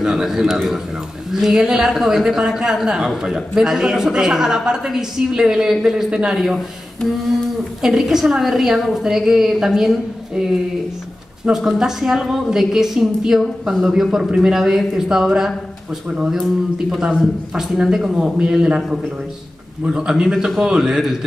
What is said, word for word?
No, no, no, no. Miguel del Arco, vente para acá, anda. Vamos para allá. Vente con nosotros a la parte visible del, del escenario. Mm, Enrique Salaverría, me gustaría que también eh, nos contase algo de qué sintió cuando vio por primera vez esta obra, pues bueno, de un tipo tan fascinante como Miguel del Arco, que lo es. Bueno, a mí me tocó leer el